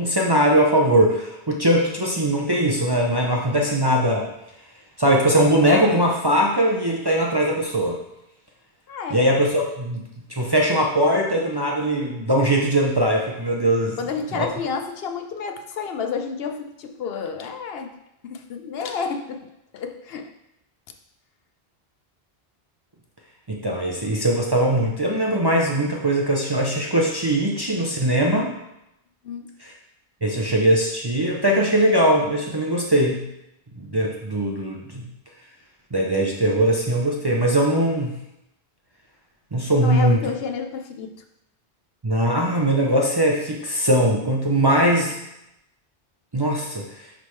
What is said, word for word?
um cenário a favor. O Chuck, tipo assim, não tem isso, né? Não, é, não acontece nada. Sabe, tipo assim, é um boneco com uma faca e ele tá indo atrás da pessoa. É. E aí a pessoa, tipo, fecha uma porta e do nada ele dá um jeito de entrar. Eu fico, meu Deus. Quando a gente era criança, tinha muito medo disso aí, mas hoje em dia eu fico, tipo, é... né? Então, esse, esse eu gostava muito. Eu não lembro mais muita coisa que eu assisti. Eu acho que eu assisti It no cinema. Hum. Esse eu cheguei a assistir. Até que eu achei legal. Esse eu também gostei. Dentro do, do, do, da ideia de terror, assim, eu gostei. Mas eu não... Não sou não muito... Não é o teu gênero preferido. Não, meu negócio é ficção. Quanto mais... Nossa...